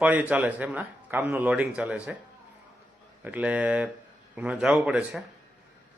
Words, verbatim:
પાળીઓ ચાલે છે, હમણાં કામનું લોડિંગ ચાલે છે એટલે હમણાં જવું પડે છે.